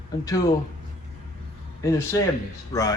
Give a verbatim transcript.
until in the seventies. Right.